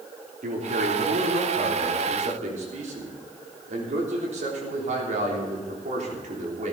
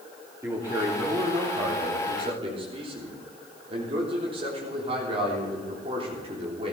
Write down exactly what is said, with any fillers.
He will carry little or no cargo except big species, and goods of exceptionally high value in proportion to their weight.